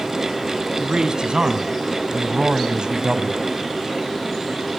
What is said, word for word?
He raised his arm, and the roaring was redoubled.